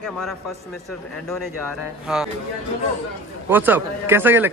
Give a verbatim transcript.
हमारा first semester and होने जा रहा है। हाँ व्हाट्सअप कैसा क्या